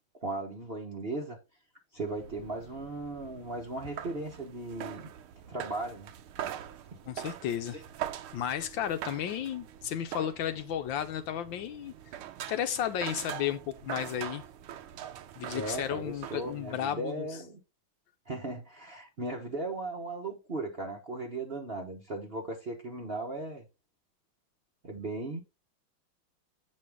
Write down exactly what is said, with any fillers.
com a língua inglesa, você vai ter mais, um, mais uma referência de, de trabalho, né? Com certeza. Mas, cara, eu também, você me falou que era advogado, né? Eu tava bem interessado aí em saber um pouco mais aí. De dizer é, que você era um, sou, um brabo. É... minha vida é uma, uma loucura, cara, uma correria danada. Essa advocacia criminal é, é bem,